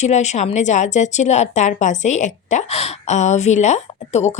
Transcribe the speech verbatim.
ছিল আর সামনে যাওয়া যাচ্ছিলো আর তার পাশেই একটা ভিলা। তো ওখানে